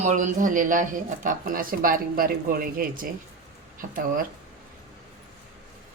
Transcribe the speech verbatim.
मळून झालेलं आहे. आता आपण असे बारीक बारीक गोळे घ्यायचे हातावर.